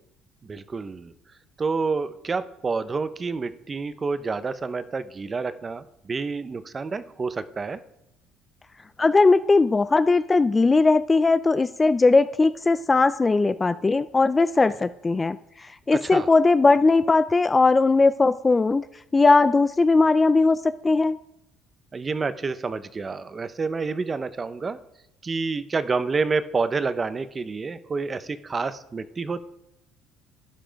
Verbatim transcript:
बिल्कुल। तो क्या पौधों की मिट्टी को ज़्यादा समय तक गीला रखना भी नुकसानदायक हो सकता है? अगर मिट्टी बहुत देर तक गीली रहती है तो इससे जड़ें ठीक से सांस नहीं ले पाती और वे सड़ सकती हैं। इससे अच्छा, पौधे बढ़ नहीं पाते और उनमें फफूंद या दूसरी बीमारियां भी हो सकती हैं। ये मैं अच्छे से समझ गया। वैसे मैं ये भी जानना चाहूँगा कि क्या गमले में पौधे लगाने के लिए कोई ऐसी खास मिट्टी हो?